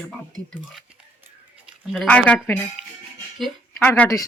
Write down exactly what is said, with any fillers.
বাদ দিত আর কাটবে না কে আর কাটিস